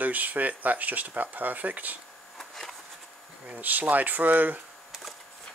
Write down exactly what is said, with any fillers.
loose fit, that's just about perfect. You can slide through,